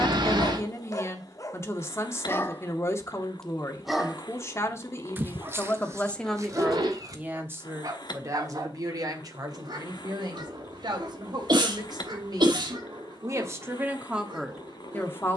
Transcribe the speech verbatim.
In and hand until the sun sank in a rose-colored glory, and the cool shadows of the evening fell like a blessing on the earth. He answered, "O damsel of beauty, I am charged with many feelings. Doubts and hopes are mixed in me. We have striven and conquered. They were followed